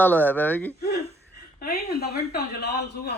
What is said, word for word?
ਲਾਲ ਹੋਇਆ ਪਿਆ ਕਿ ਨਹੀਂ ਹੁੰਦਾ ਮਿੰਟਾਂ ਚ ਲਾਲ ਸੁਗਾ